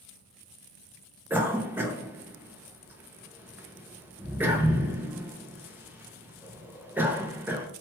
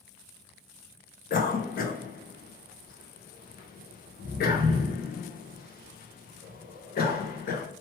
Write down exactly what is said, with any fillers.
(no speech)